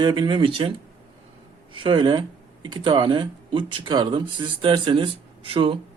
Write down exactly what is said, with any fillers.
Yapabilmem için şöyle iki tane uç çıkardım. Siz isterseniz şu